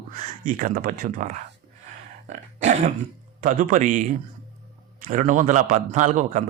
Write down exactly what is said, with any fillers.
ఈ కందపద్యం ద్వారా. తదుపరి రెండు వందల పద్నాలుగవ కంద